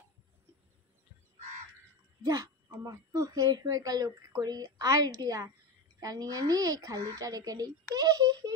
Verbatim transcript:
যা আমার তো শেষ হয়ে গেল, কি করি আইডিয়া জানিয়ে নি এই খালিটা রেখে দিই।